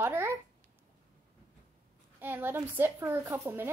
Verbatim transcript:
water and let them sit for a couple minutes.